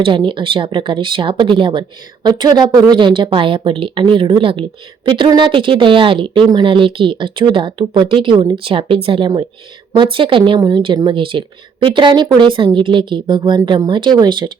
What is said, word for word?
पूर्वजांनी अशा प्रकारे शाप दिल्यावर अच्युता पूर्वजांच्या पाया पडली आणि रडू लागली. पितृंना तिची दया आली. ते म्हणाले की अच्युता, तू पतित योनीत शापित झाल्यामुळे मत्स्यकन्या म्हणून जन्म घेशील. पितरांनी पुढे सांगितले की भगवान ब्रह्माचे वंशज